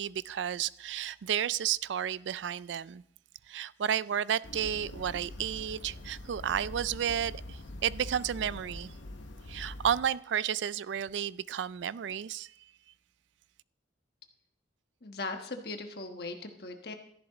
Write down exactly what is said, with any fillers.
because there's a story behind them. What I wore that day, what I ate, who I was with, it becomes a memory. Online purchases rarely become memories. That's a beautiful way to put it.